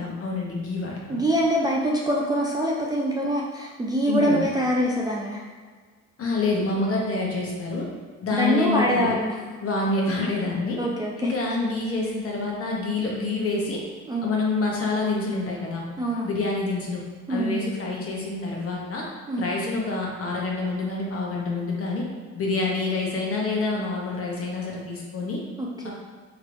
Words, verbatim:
అవునండి. ఘీ వాడతాను. ఘీ అంటే బయట నుంచి కొనుక్కొని వస్తావా? లేకపోతే ఇంట్లోనే ఘీ గూడా ఇంట్లోనే. నువ్వే తయారు చేసేదానివా? అహా! లేదు. మా అమ్మగారు తయారు చేస్తారు. దాన్ని దాన్ని నువ్వు నేను వాడేదానివా? వాడిని వాడేదాన్ని. ఓకే. ఓకే. ఇంకా ఘీ చేసిన తర్వాత ఘీలో ఘీ వేసి హ్మ్. మనం మసాలా దినుసులుంటాయి కదా! అవునవును. బిర్యానీ దినుసులు అవి హ్మ్. వేసి ఫ్రై చేసిన తర్వాత హ్మ్. రైస్‌ని ఒక అరగంట ముందు గాని, పావుగంట ముందు గాని బిర్యానీ రైస్ అయినా లేదా నార్మల్ రైస్ అయినా సరే తీసుకొని ఓకే.